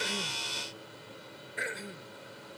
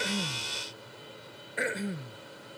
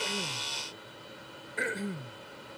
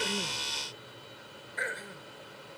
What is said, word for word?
(no speech)